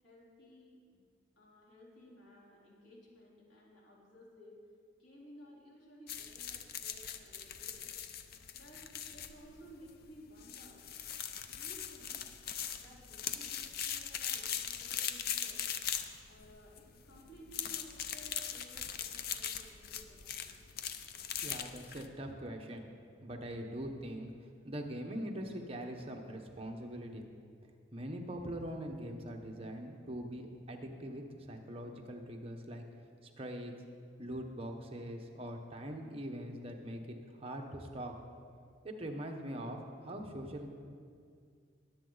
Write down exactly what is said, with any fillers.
Healthy, uh, healthy ma- engagement and obsessive gaming are usually better at first addiction, but that also makes me wonder, do you think that gaming affects our relationship with fear? Uh, it's completely opposite way of our daily routine. Yeah, that's a tough question, but I do think the gaming industry carries some responsibility. Many popular online games are designed to be addictive with psychological triggers like strikes, loot boxes, or timed events that make it hard to stop. It reminds me of how social